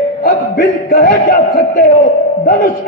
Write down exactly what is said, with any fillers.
अब बिन कहे क्या सकते हो धनुष